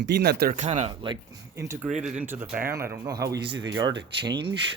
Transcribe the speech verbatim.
Being that they're kind of like integrated into the van, I don't know how easy they are to change.